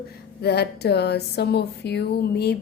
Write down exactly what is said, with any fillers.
that uh, some of you may